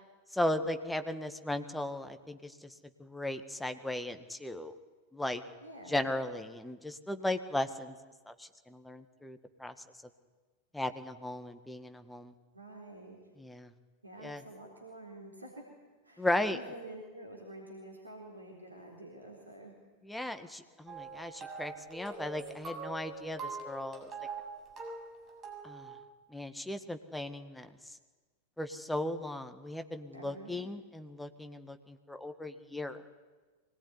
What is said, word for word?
So, like, having this rental, I think, is just a great segue into life Yeah. generally and just the life lessons and stuff she's gonna learn through the process of having a home and being in a home. Yeah. Yeah, it's a Yes. lot to learn, so Right. maybe getting into it with renting is probably a good idea, so Yeah, and she oh my god, she cracks me up. I, like I had no idea this girl is, like, a Ah, man, she has been planning this for so long. We have been Yeah. looking and looking and looking for over a year.